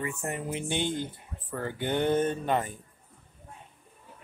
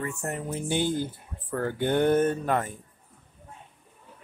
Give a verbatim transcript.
Everything we need for a good night.